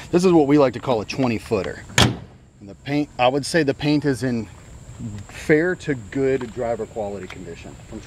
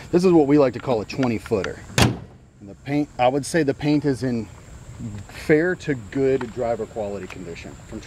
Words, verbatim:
This is what we like to call a twenty footer. And the paint, I would say the paint is in fair to good driver quality condition.